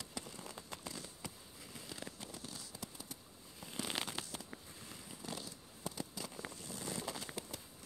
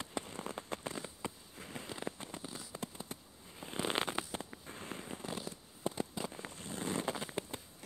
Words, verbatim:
(no speech)